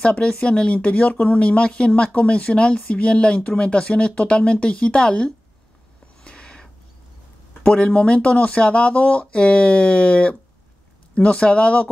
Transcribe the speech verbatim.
se aprecia en el interior con una imagen más convencional, si bien la instrumentación es totalmente digital. Por el momento no se ha dado, eh, no se ha dado